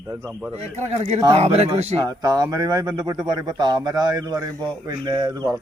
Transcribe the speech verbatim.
താമരയുമായി ബന്ധപ്പെട്ട് പറയുമ്പോ താമര എന്ന് പറയുമ്പോ പിന്നെ ഇത്